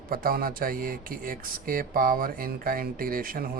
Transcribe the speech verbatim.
पता होना चाहिए कि x के पावर n का इंटीग्रेशन हो